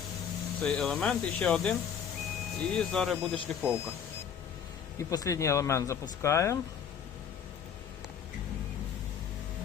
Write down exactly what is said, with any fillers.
цей елемент, і ще один. І зараз буде шліфовка. І останній елемент запускаємо.